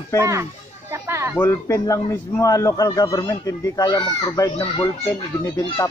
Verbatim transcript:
Pen. Ballpen lang mismo, local government hindi kaya mag-provide ng ballpen, ibinibenta